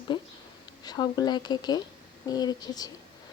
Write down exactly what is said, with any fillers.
সবগুলো একে একে নিয়ে রেখেছি।